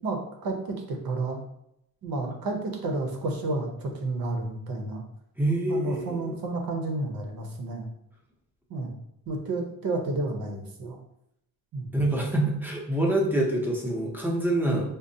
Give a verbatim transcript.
まあ、帰ってきてから、まあ、帰ってきたら少しは貯金があるみたいな、へあの、そん、そんな感じにはなりますね。うん。無給ってわけではないですよ。うん。え、なんかボランティアっていうと、その完全な